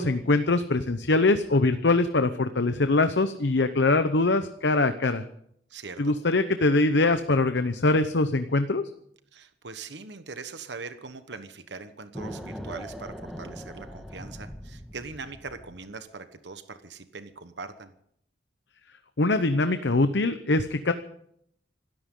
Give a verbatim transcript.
encuentros presenciales o virtuales para fortalecer lazos y aclarar dudas cara a cara. ¿Te Cierto. gustaría que te dé ideas para organizar esos encuentros? Pues sí, me interesa saber cómo planificar encuentros virtuales para fortalecer la confianza. ¿Qué dinámica recomiendas para que todos participen y compartan? Una dinámica útil es que cada